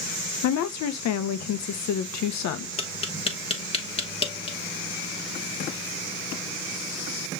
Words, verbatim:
My master's family consisted of two sons.